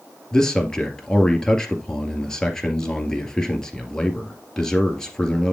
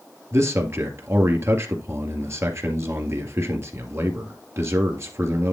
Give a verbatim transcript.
This subject, already touched upon in the sections on the efficiency of labor, deserves further notice.